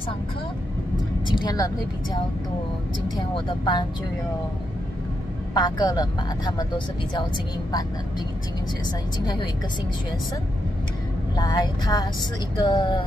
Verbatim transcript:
上课，今天人会比较多。今天我的班就有八个人吧，他们都是比较精英班的精英学生。今天有一个新学生来，他是一个